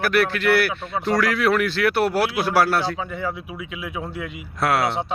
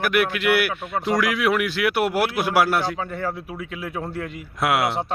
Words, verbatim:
ਦੇਖ ਜੇ ਤੂੜੀ ਵੀ ਹੋਣੀ ਸੀ, ਇਹ ਤੋਂ ਬਹੁਤ ਕੁਝ ਬਣਨਾ ਸੀ। ਪੰਜ ਹਜ਼ਾਰ ਦੀ ਤੂੜੀ ਕਿੱਲੇ ਚ ਹੁੰਦੀ ਹੈ ਜੀ। ਹਾਂ।